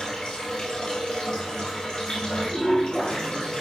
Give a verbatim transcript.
(no speech)